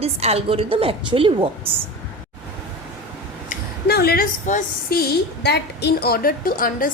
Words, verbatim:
this algorithm actually works. Now let us first see that in order to understand